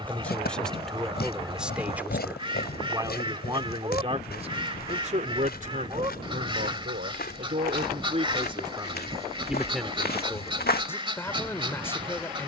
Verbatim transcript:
Ebenezer assisted Torello in the stage whisper. While he was wandering in the darkness, uncertain where to turn from Turnbull's door, a door opened three paces from him. He mechanically controlled it. "Is it Babylon Massacre that